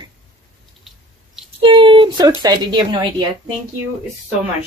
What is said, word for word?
Yay, I'm so excited. You have no idea. Thank you so much.